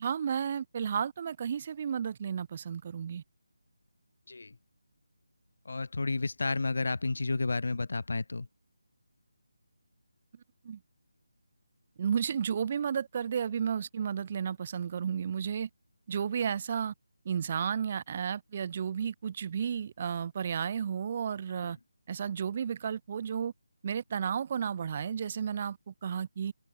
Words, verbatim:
हाँ, मैं फ़िलहाल तो मैं कहीं से भी मदद लेना पसंद करूँगी। जी। और थोड़ी विस्तार में अगर आप इन चीज़ों के बारे में बता पाएँ तो? हुँ। मुझे जो भी मदद कर दे अभी मैं उसकी मदद लेना पसंद करूँगी। मुझे जो भी ऐसा इंसान या ऐप या जो भी कुछ भी अ, पर्याय हो और अ, ऐसा जो भी विकल्प हो जो मेरे तनाव को ना बढ़ाए। जैसे मैंने आपको कहा कि